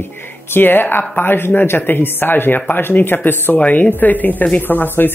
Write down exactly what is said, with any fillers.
que é a página de aterrissagem, a página em que a pessoa entra e tem que ter as informações